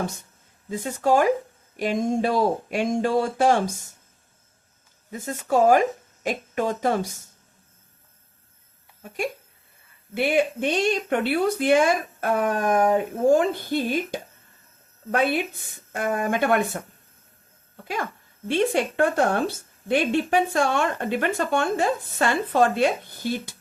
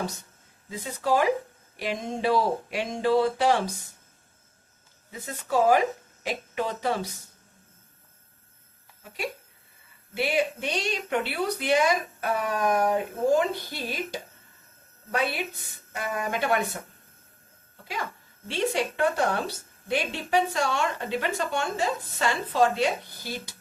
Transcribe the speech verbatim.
This is called endo, endotherms. This is called ectotherms. Okay. They, they produce their uh, own heat by its uh, metabolism. Okay. These ectotherms, they depends on depends upon the sun for their heat.